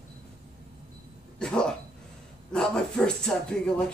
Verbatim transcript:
Not my first time being electrocuted.